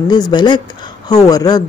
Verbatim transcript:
بالنسبة لك هو الرد